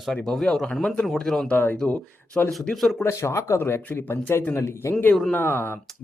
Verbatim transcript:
ಸಾರಿ ಭವ್ಯ ಅವರು ಹನುಮಂತನಿಗೆ ಹೊಡೆದಿರುವಂಥ ಇದು. ಸೊ ಅಲ್ಲಿ ಸುದೀಪ್ ಸರ್ ಕೂಡ ಶಾಕ್ ಆದರು ಆ್ಯಕ್ಚುಲಿ ಪಂಚಾಯತಿನಲ್ಲಿ ಹೆಂಗೆ ಇವ್ರನ್ನ